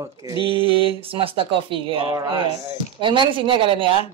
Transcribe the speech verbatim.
okay. di Semesta Coffee ya. Alright. Main-main sini ya kalian ya.